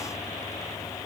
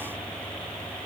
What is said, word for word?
(no speech)